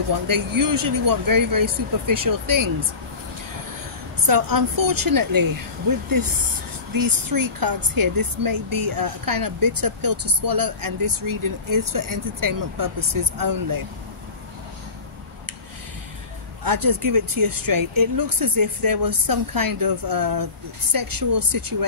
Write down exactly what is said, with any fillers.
want. They usually want very, very superficial things. So unfortunately, with this these three cards here, this may be a kind of bitter pill to swallow, and this reading is for entertainment purposes only. I'll just give it to you straight. It looks as if there was some kind of uh, sexual situation